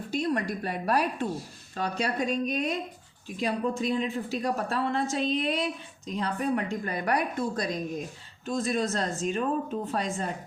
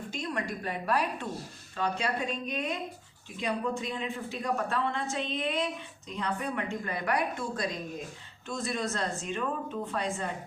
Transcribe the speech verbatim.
Fifty multiplied by two. तो आप क्या करेंगे, क्योंकि हमको थ्री हंड्रेड फिफ्टी का पता होना चाहिए, तो यहाँ पे मल्टीप्लाई बाय टू करेंगे। टू ज़ीरो ज़ा ज़ीरो, टू फाइव ज़ा